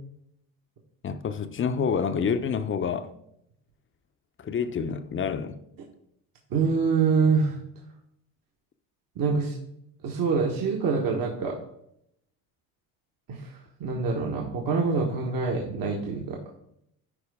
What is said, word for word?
やっぱそっちの方が、なんか夜の方がクリエイティブになるの？うーん。なんかし、そうだ、静かだからなんか、なんだろうな、他のことを考えないというか、